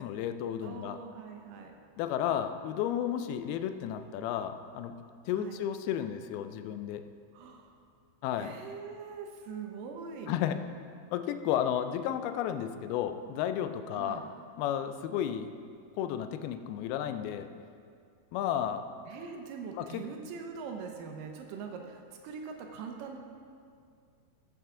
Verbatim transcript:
の冷凍うどんが、はいはい、だからうどんをもし入れるってなったらあの手打ちをしてるんですよ自分で。はい、えー、すごい、はい、まあ、結構あの時間はかかるんですけど材料とか、まあ、すごい高度なテクニックもいらないんで、まあ、えー、でもまあ、手打ちうどんですよね。ちょっとなんか作り方簡単